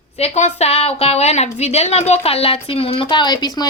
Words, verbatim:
C'est comme ça, ou ka wè n'a videl nan bokal la ti moun, nou ka wè pis moi